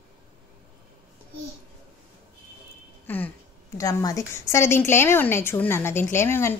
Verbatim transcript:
Drum అది. సరే దీంట్లో ఏమేమి ఉన్నాయి చూడు నాన్న, దీంట్లో ఏమేమి